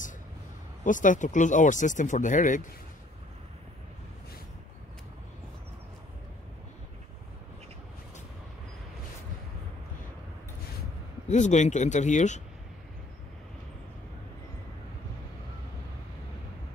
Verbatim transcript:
we'll start to close our system for the hair rig. This is going to enter here.